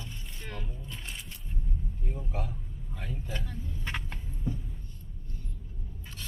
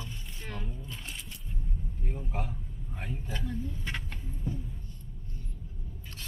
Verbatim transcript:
음. 이건가? 아닌데. 아니.